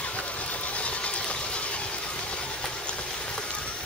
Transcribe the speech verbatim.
(no speech)